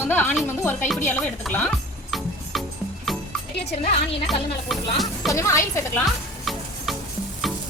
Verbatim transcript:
வந்து ஆனியன் வந்து ஒரு கைப்பிடி அளவு எடுத்துக்கலாம். வெட்டி வச்சிருந்த ஆனியனை கல் மேலே போட்டுக்கலாம். கொஞ்சமாக ஆயில் சேர்த்துக்கலாம்.